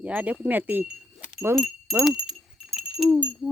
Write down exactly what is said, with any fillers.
อย่าเดี๋ยวคุณแม่ตีเบิ้งเบิ้ง